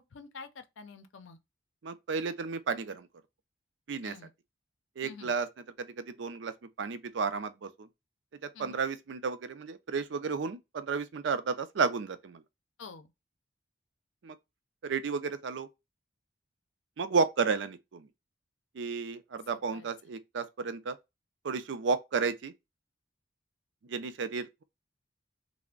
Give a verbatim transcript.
उठून काय करता नेमकं मग? मग पहिले तर मी पाणी गरम करतो हं. पिण्यासाठी. हं, एक हं. ग्लास नाहीतर कधी-कधी दोन ग्लास मी पाणी पितो आरामात बसून. त्याच्यात हं. पंधरा वीस मिनिटं वगैरे म्हणजे फ्रेश वगैरे होऊन पंधरा वीस मिनिटं अर्धा तास लागून जाते मला. हो. मग रेडी वगैरे झालो, मग वॉक करायला निघतो मी, की अर्धा पाऊण तास, सकाळचं. एक तासपर्यंत थोडीशी वॉक करायची, ज्याने शरीर